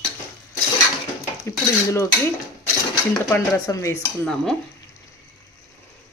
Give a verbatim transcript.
ఇప్పుడు ఇందులోకి చింతపండు రసం వేసుకుందాము.